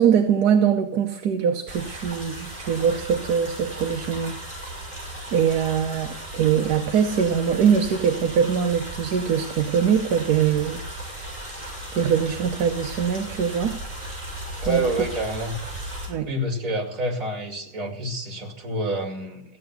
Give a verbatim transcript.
d'être moins dans le conflit lorsque tu, tu évoques cette, cette religion-là. Et, euh, et après, c'est vraiment une aussi qui est complètement à l'opposé de ce qu'on connaît, quoi, des, des religions traditionnelles, tu vois. Ouais, Donc, ouais, ouais, carrément. Oui, ouais. parce que après, enfin, et, et en plus, c'est surtout, euh,